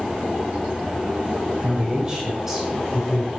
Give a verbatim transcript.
Create shifts between